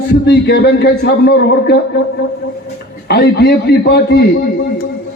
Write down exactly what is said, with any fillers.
Siti Kevin Kai Sabnor Horka I P F P party